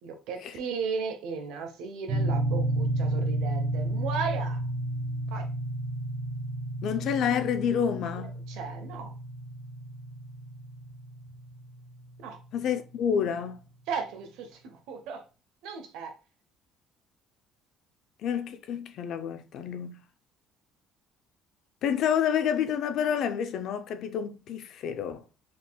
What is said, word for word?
gli occhettini, il nasino e la boccuccia sorridente. Muoia! Poi. Non c'è la R di Roma? Non c'è, no. No. Ma sei sicura? Certo che sono sicura. Non c'è. E che, che, che è la quarta allora? Pensavo di aver capito una parola, invece non ho capito un piffero.